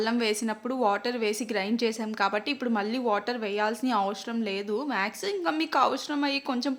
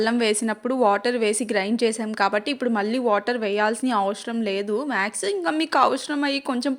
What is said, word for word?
అల్లం వేసినప్పుడు వాటర్ వేసి గ్రైండ్ చేసాం కాబట్టి ఇప్పుడు మళ్ళీ వాటర్ వేయాల్సిన అవసరం లేదు మ్యాక్స్. ఇంకా మీకు అవసరం అయ్యి కొంచెం